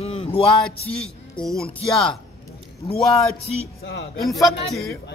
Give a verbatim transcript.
Lwaki ontya? Lwaki? In fact